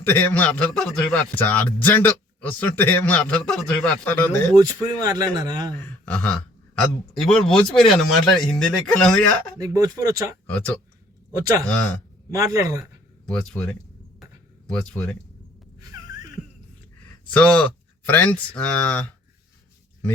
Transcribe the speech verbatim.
ఏం మాట్లాడతారు చూడ అర్జెంట్ వస్తుంటే ఏం మాట్లాడతారు చూడ అట్లా భోజ్పురి మాట్లాడినారా అది ఇప్పుడు భోజ్పురి అని మాట్లాడి హిందీ లెక్కన నీకు భోజ్పురి వచ్చా వచ్చు వచ్చా మాట్లాడరా భోజ్పురి భోజ్పురి సో ఫ్రెండ్స్